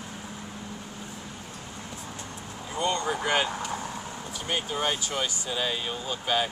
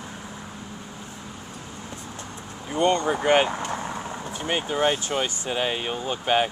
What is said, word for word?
You won't regret, if you make the right choice today, you'll look back